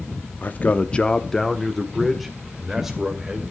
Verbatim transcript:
I've got a job down near the bridge, and that's where I'm heading.